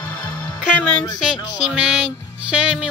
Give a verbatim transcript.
Come on, sexy man. Show me